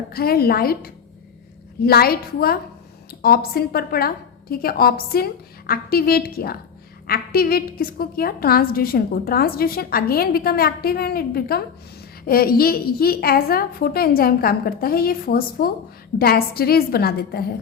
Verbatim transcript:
रखा है light, light हुआ, ऑप्शन पर पड़ा, ठीक है, ऑप्शन एक्टिवेट किया, एक्टिवेट किसको किया, ट्रांसड्यूशन को, ट्रांसड्यूशन again become active and it become, ये ये एज अ फोटो एंजाइम काम करता है, ये फॉस्फोडाइस्टरेज बना देता है।